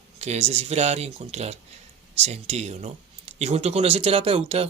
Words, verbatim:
que es descifrar y encontrar sentido, ¿no? Y junto con ese terapeuta,